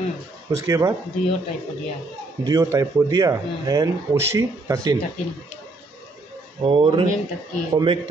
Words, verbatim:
उसके बाद डिओटाइपोडिया डिओटाइपोडिया and ओशी thirteen और ओमेक